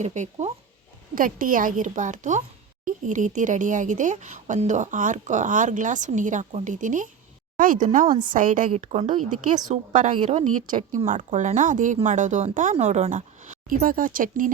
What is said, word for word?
ಇರಬೇಕು, ಗಟ್ಟಿಯಾಗಿರಬಾರ್ದು. ಈ ರೀತಿ ರೆಡಿಯಾಗಿದೆ. ಒಂದು ಆರು ಆರು ಗ್ಲಾಸ್ ನೀರು ಹಾಕ್ಕೊಂಡಿದ್ದೀನಿ. ಇದನ್ನು ಒಂದು ಸೈಡಾಗಿ ಇಟ್ಕೊಂಡು ಇದಕ್ಕೆ ಸೂಪರಾಗಿರೋ ನೀರು ಚಟ್ನಿ ಮಾಡ್ಕೊಳ್ಳೋಣ. ಅದು ಹೇಗೆ ಮಾಡೋದು ಅಂತ ನೋಡೋಣ. ಇವಾಗ ಚಟ್ನಿನ